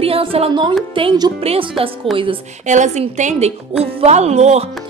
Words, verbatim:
criança ela não entende o preço das coisas, elas entendem o valor